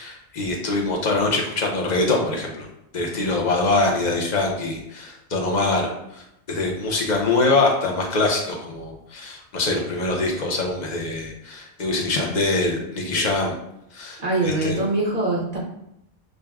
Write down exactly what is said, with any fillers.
Y estuvimos toda la noche escuchando reggaetón, por ejemplo, del estilo Bad Bunny, Daddy Yankee, Don Omar, desde música nueva hasta más clásicos, como, no sé, los primeros discos, álbumes de, de Wisin y Yandel, Nicky Jam, Ay, el reggaetón este, viejo está